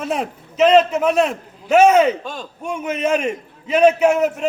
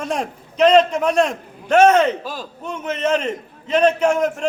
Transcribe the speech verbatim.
மன்னன் கேயத்து மன்னன் டேய் பூங்குழி யாரு எனக்காகவே